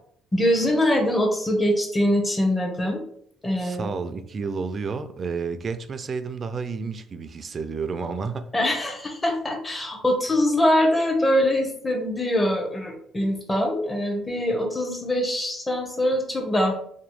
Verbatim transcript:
Gözün aydın otuzu geçtiğin için dedim. Sağ ol, iki yıl oluyor. Ee, geçmeseydim daha iyiymiş gibi hissediyorum ama. Ee, otuzlarda böyle hissediyor insan. Ee, bir otuz beşten sonra çok daha